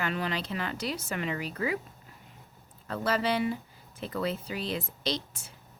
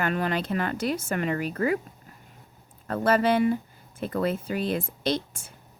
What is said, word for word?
Found one I cannot do, so I'm going to regroup. eleven, take away three is eight.